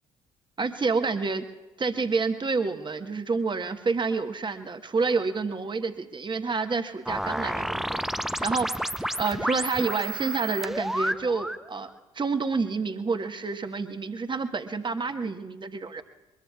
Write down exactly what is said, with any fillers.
而且我感觉在这边对我们就是中国人非常友善的，除了有一个挪威的姐姐，因为她在暑假刚来这边，然后呃除了她以外，剩下的人感觉就呃中东移民或者是什么移民，就是他们本身爸妈就是移民的这种人。